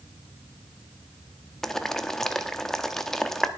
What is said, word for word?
(no speech)